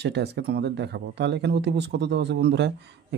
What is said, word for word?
সেটা আজকে তোমাদের দেখাবো। তাহলে এখানে অতিভুজ কত দেওয়া আছে বন্ধুরা,